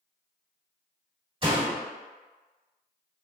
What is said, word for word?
(no speech)